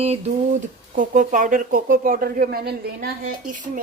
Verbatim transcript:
दूध, cocoa powder cocoa powder जो मैंने लेना है इसमें